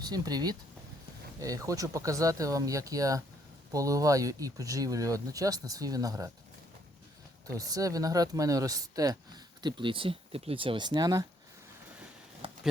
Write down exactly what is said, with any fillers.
Всім привіт! Хочу показати вам, як я поливаю і підживлюю одночасно свій виноград. Тобто це виноград у мене росте в теплиці, теплиця весняна.